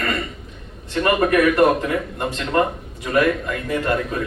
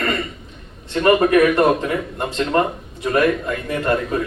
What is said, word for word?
Cinema ಬಗ್ಗೆ ಹೇಳ್ತಾ ಹೋಗ್ತೇನೆ. ನಮ್ಮ ಸಿನಿಮಾ ಜುಲೈ ಐದನೇ ತಾರೀಕು